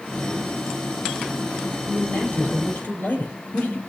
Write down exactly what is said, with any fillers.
You're natural, how much too late? What do you